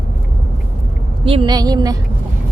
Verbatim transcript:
ยิ้มแน่ยิ้มแน่